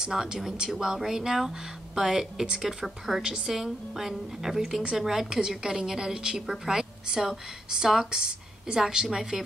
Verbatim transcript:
It's not doing too well right now, but it's good for purchasing when everything's in red because you're getting it at a cheaper price. So stocks is actually my favorite